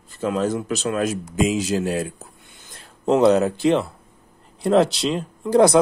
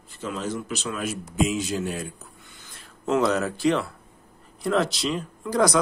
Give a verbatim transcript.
Fica mais um personagem bem genérico. Bom, galera, aqui, ó, Renatinha. Engraçado.